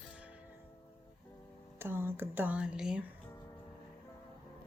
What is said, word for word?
Так, далі.